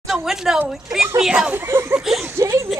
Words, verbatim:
the window. Creep me out. Jamie.